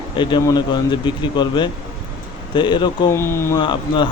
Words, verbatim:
এটা মনে করেন যে বিক্রি করবে। তো এরকম আপনার